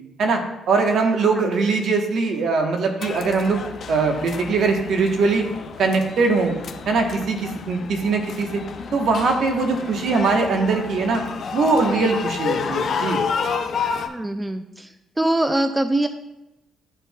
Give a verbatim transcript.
है ना? और अगर हम लोग रिलीजियसली अ, मतलब कि अगर हम लोग अ, बेसिकली अगर स्पिरिचुअली कनेक्टेड हों, है ना? किसी किस किसी न किसी से, तो वहाँ पे वो जो खुशी हमारे अंदर की है ना, वो रियल खुशी होती है। जी। हुँ, हुँ। तो अ, कभी